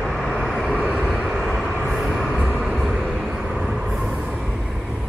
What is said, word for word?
(no speech)